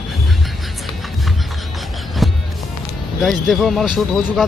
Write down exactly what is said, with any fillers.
guys देखो हमारा shoot हो चुका